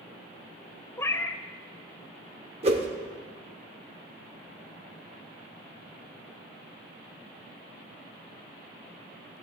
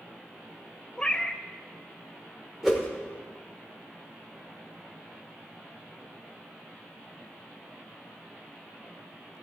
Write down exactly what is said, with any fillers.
(no speech)